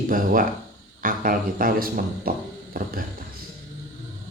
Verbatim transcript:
bahwa akal kita wis mentok, terbatas.